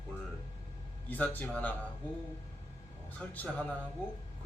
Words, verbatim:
오늘 이삿짐 하나 하고 어, 설치 하나 하고